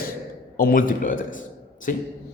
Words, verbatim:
o múltiplo de tres, ¿sí?